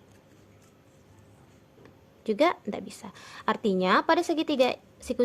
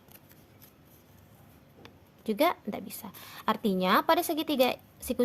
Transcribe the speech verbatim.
juga tidak bisa. Artinya pada segitiga siku